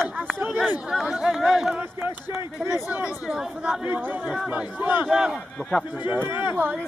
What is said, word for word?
Can I see this ball for that ball? Look after it though.